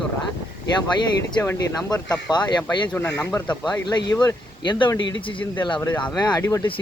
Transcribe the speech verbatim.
சொல்கிறேன், என் பையன் இடித்த வண்டி நம்பர் தப்பா, என் பையன் சொன்ன நம்பர் தப்பா, இல்லை இவர் எந்த வண்டி இடிச்சிச்சின்னு தெரியல, அவர் அவன் அடிபட்டு